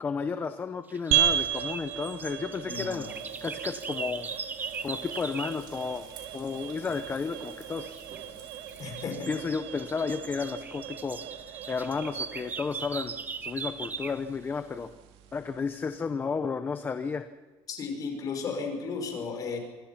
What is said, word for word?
con mayor razón no tienen nada de común entonces. Yo pensé que eran casi casi como, como tipo hermanos, como, como Isla del Caribe, como que todos, pienso yo, pensaba yo que eran así como tipo hermanos o que todos hablan su misma cultura, mismo idioma, pero ahora que me dices eso, no, bro, no sabía. Sí, incluso, incluso eh,